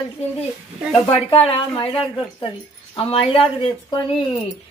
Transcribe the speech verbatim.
బడికాడ మైదాకు దొరుకుతుంది. ఆ మైదాకు తెచ్చుకొని